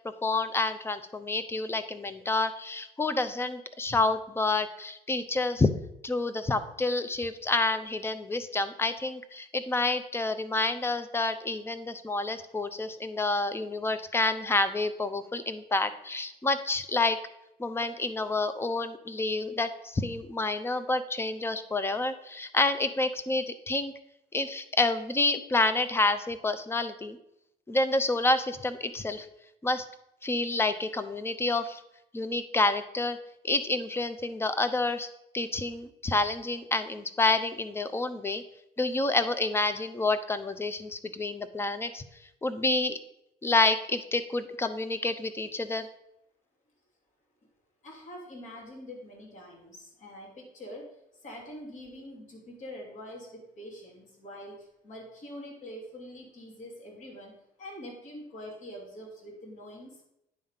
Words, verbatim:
profound and transformative, like a mentor who doesn't shout but teaches through the subtle shifts and hidden wisdom. I think it might uh, remind us that even the smallest forces in the universe can have a powerful impact, much like moment in our own life that seem minor but change us forever. And it makes me re- think, if every planet has a personality, then the solar system itself must feel like a community of unique character, each influencing the others, teaching, challenging, and inspiring in their own way. Do you ever imagine what conversations between the planets would be like if they could communicate with each other? I have imagined it many times, and I picture Saturn giving Jupiter advice with patience, while Mercury playfully teases everyone, and Neptune quietly observes with a knowing